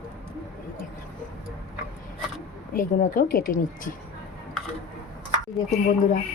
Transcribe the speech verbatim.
এইগুলোকেও কেটে নিচ্ছি। দেখুন বন্ধুরা,